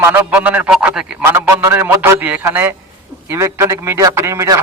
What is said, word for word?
মানববন্ধনের পক্ষ থেকে মানববন্ধনের মধ্য দিয়ে এখানে ইলেকট্রনিক মিডিয়া, প্রিন্ট মিডিয়া